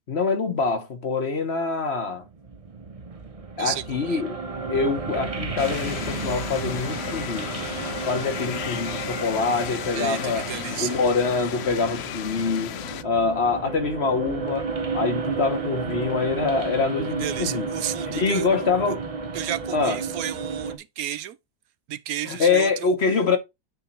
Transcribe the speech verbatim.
Não é no bafo, porém na Eu sei como é. aqui eu aqui em casa a gente costumava fazer muito pudim. Fazia aquele pudim de chocolate, aí Eita, que pegava o delícia. morango, pegava o kiwi, ah, a- até mesmo a uva, aí botava com vinho, aí era, era a noite Que dos delícia. pudim. O fundi que E eu, gostava, que eu já comi ah, foi um de queijo, de queijos e é outro o queijo branco.